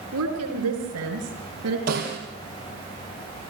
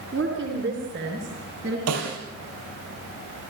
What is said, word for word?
working in this sense, then it